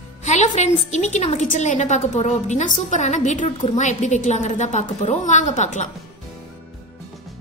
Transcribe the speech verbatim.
Hello friends, இன்னைக்கு நம்ம கிச்சன்ல என்ன பார்க்க போறோம் அப்படின்னா சூப்பரான பீட்ரூட் குருமா எப்படி வைக்கலாங்கிறத பார்க்க போறோம். வாங்க பார்க்கலாம்.